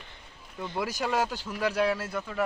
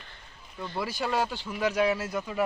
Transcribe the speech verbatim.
তো বরিশালে এত সুন্দর জায়গা নেই যতটা